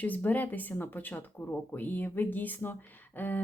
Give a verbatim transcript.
щось беретеся на початку року, і ви дійсно